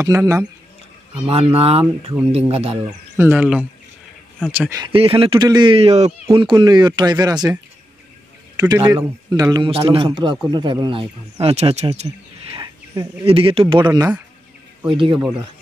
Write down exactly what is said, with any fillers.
আপনার নাম? আমার নাম ঠুমডিঙ্গা দাল্লং। দাল্লং, আচ্ছা। এই এখানে টোটালি কোন কোন ট্রাইবের আছে? টোটালি দাল্লং মুসলিম সম্প্রদায় কোনো ট্রাইবেল নাই। আচ্ছা আচ্ছা আচ্ছা। এদিকে তো বর্ডার না? ওইদিকে বর্ডার।